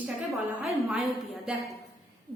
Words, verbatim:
এটাকে বলা হয় মায়োপিয়া। দেখো